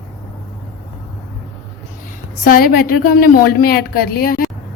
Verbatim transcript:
सारे बैटर को हमने मोल्ड में ऐड कर लिया है।